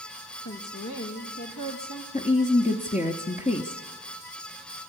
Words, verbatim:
Considering, her ease and good spirits increased.